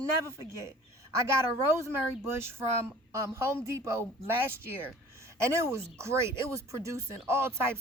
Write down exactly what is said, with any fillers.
Never forget. I got a rosemary bush from um, Home Depot last year, and it was great. It was producing all types